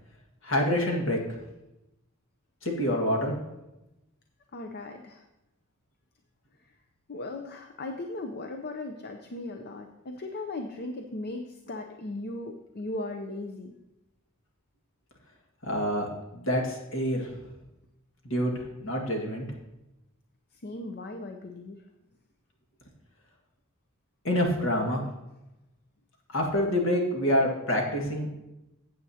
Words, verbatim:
Hydration break. Sip your water. All right. Well, I think my water bottle judge me a lot. Every time I drink, it makes that you you are lazy. Uh, that's air, dude, not judgment. Same vibe, I believe. Enough drama. After the break, we are practicing.